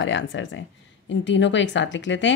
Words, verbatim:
हमारे आंसर्स हैं। इन तीनों को एक साथ लिख लेते हैं।